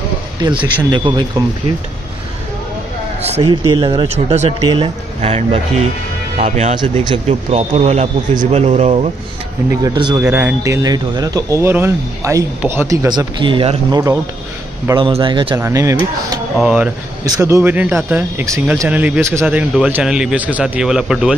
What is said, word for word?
Tail section देखो भाई complete सही टेल लग रहा है, छोटा सा टेल है। एंड बाकी आप यहाँ से देख सकते हो प्रॉपर वाला आपको फिजिबल हो रहा होगा, इंडिकेटर्स वगैरह एंड टेल लाइट वगैरह। तो ओवरऑल बाइक बहुत ही गजब की है यार, नो डाउट, बड़ा मज़ा आएगा चलाने में भी। और इसका दो वेरिएंट आता है, एक सिंगल चैनल ईबीएस के साथ, एक डुअल चैनल ईबीएस के साथ। ये वाला आपको डुअल